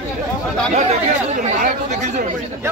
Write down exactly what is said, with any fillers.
देखिए